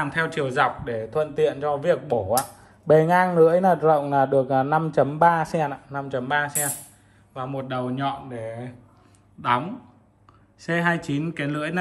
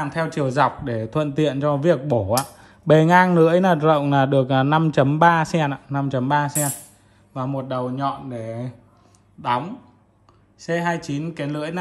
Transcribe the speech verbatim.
làm theo chiều dọc để thuận tiện cho việc bổ ạ. Bề ngang lưỡi là rộng là được năm chấm ba xăng-ti-mét ạ, năm chấm ba xăng-ti-mét và một đầu nhọn để đóng. C hai mươi chín cái lưỡi này